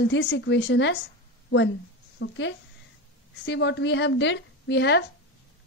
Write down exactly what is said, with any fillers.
this equation as one. Okay, see what we have did. We have